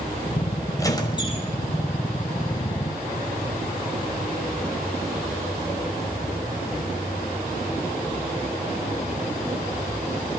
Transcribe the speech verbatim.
(no speech)